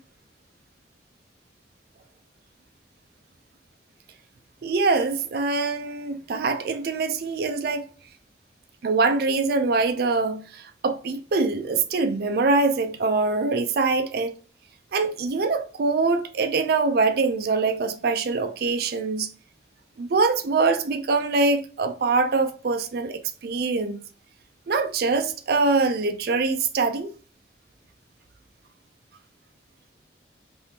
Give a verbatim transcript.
Yes, and that intimacy is like one reason why the uh, people still memorize it or recite it, and even a quote it in our weddings or like a special occasions. Once words become like a part of personal experience, not just a literary study.